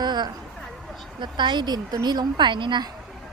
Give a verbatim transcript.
เออรถใต้ดินตัวนี้ลงไปนี่นะ